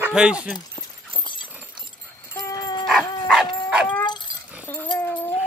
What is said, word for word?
patient.